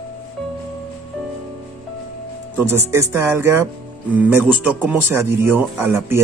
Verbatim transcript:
Entonces esta alga me gustó cómo se adhirió a la piel